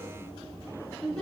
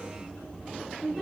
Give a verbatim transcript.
(no speech)